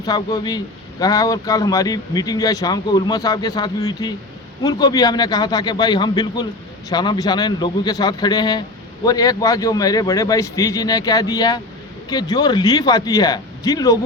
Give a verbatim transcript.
साहब को भी कहा और कल हमारी मीटिंग जो है शाम को उलमा साहब के साथ भी हुई थी, उनको भी हमने कहा था कि भाई हम बिल्कुल शाना बिशाना लोगों के साथ खड़े हैं। और एक बात जो मेरे बड़े भाई सतीश जी ने कह दी है कि जो रिलीफ आती है जिन लोगों